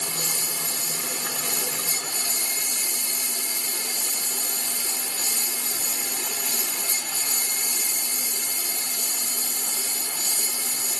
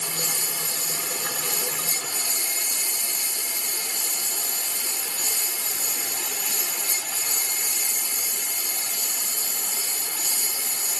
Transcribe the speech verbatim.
(no speech)